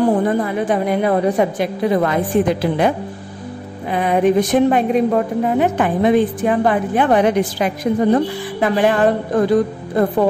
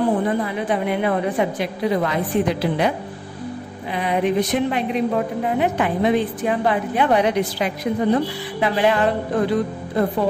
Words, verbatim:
മൂന്നോ നാലോ തവണ തന്നെ ഓരോ സബ്ജക്റ്റ് റിവൈസ് ചെയ്തിട്ടുണ്ട്. റിവിഷൻ ഭയങ്കര ഇമ്പോർട്ടൻ്റ് ആണ്. ടൈം വേസ്റ്റ് ചെയ്യാൻ പാടില്ല. വേറെ ഡിസ്ട്രാക്ഷൻസ് ഒന്നും നമ്മളെ ആ ഒരു ഫോർ